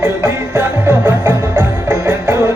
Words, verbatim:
যদি জানতো